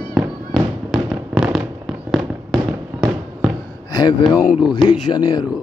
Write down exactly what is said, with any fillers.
Réveillon do Rio de Janeiro.